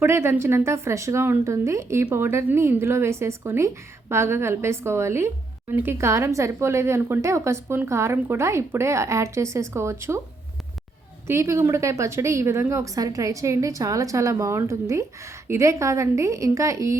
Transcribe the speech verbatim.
ఇప్పుడే దంచినంత ఫ్రెష్గా ఉంటుంది. ఈ పౌడర్ని ఇందులో వేసేసుకొని బాగా కలిపేసుకోవాలి. మనకి కారం సరిపోలేదు అనుకుంటే ఒక స్పూన్ కారం కూడా ఇప్పుడే యాడ్ చేసేసుకోవచ్చు. తీపి గుమ్మడికాయ పచ్చడి ఈ విధంగా ఒకసారి ట్రై చేయండి, చాలా చాలా బాగుంటుంది. ఇదే కాదండి, ఇంకా ఈ